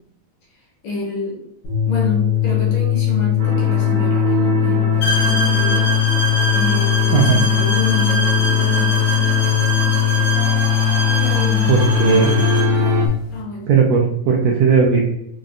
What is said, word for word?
El, bueno, creo que tu inicio mal de que la señora era la, era la persona mayor. Eh, Ajá. ¿pensaste algo? No sé, ¿te acuerdas de algo así que te haya pasado? ¿O ¿Por qué? Ah, bueno. ¿Pero por, por qué se debe oír?